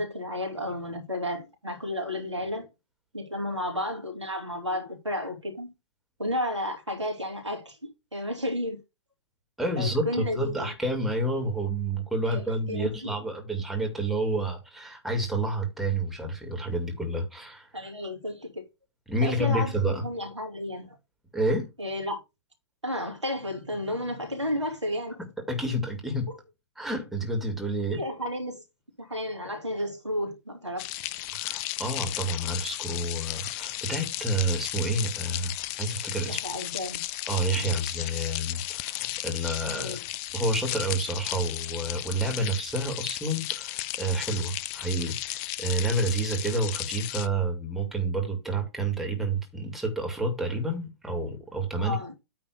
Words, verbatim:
الأعياد أو المناسبات مع كل أولاد العيلة نتلم مع بعض وبنلعب مع بعض فرق وكده، وبنلعب على حاجات يعني أكل مشاريب. أيوه بالضبط، بيكون بالضبط لذيذ. أحكام أيوه، وهم كل واحد بقى بيطلع بقى بالحاجات اللي هو عايز يطلعها التاني ومش عارف ايه والحاجات دي كلها. أيوه بالظبط كده. مين اللي بس كان ألعاب بيكسب بقى؟ تانية حاليا ايه؟ إيه لا، أنا مختلفة الضمنة، فأكيد أنا اللي بكسب يعني. اكيد اكيد. انت كنت بتقولي ايه؟ في حاليا بس في حاليا ألعاب تانية زي سكرو لو تعرف. اه طبعا عارف سكرو، آه، بتاعت آه، اسمه ايه آه، عايز افتكر اسمه. يحيى عزام. اه يحيى عزام. ال- أيوه هو شاطر قوي بصراحة، و- واللعبة نفسها أصلا آه، حلوة حقيقي. آه، لعبة لذيذة كده وخفيفة، ممكن برضو بتلعب كام تقريبا، ست أفراد تقريبا أو أو تمانية. اه